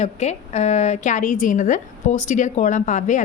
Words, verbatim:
ഒക്കെ ക്യാരി ചെയ്യുന്നത് posterior column pathway